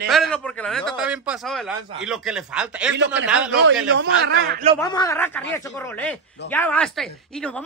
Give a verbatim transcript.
Espérenlo porque la neta no. está bien pasado de lanza. Y lo que le falta. Esto y lo no que es nada. Lo, no, que y le lo, vamos falta, a agarrar, lo vamos a agarrar carrilla de Chocorrol, ¿eh? No. Ya basta. Y nos vamos